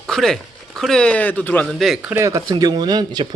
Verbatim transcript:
크레 크레도 들어왔는데 크레 같은 경우는 이제